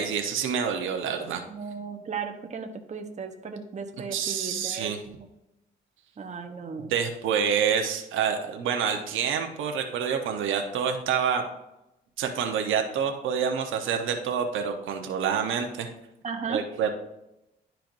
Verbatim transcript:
Sí, eso sí me dolió, la verdad. No, claro, porque no te pudiste despe- despedir de él. Sí. Ay, no. Después, ah, bueno, al tiempo, recuerdo yo cuando ya todo estaba, o sea, cuando ya todos podíamos hacer de todo, pero controladamente. Ajá.